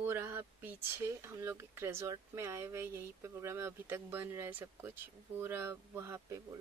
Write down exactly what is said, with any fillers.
वो रहा पीछे, हम लोग एक रिजॉर्ट में आए हुए, यहीं पे प्रोग्राम है, अभी तक बन रहा है सब कुछ। वो रहा वहाँ पे वो